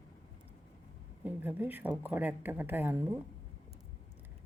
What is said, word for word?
এইভাবে সব ঘর একটা কাটায় আনবো।